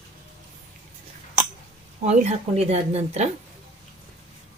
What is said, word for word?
oil ಹಾಕ್ಕೊಂಡಿದ್ದಾದ ನಂತರ